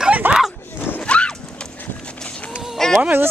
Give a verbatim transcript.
Why am I listening?